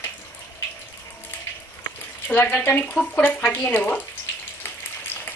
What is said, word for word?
ছোলার ডালটা আমি খুব করে ফাটিয়ে নেব।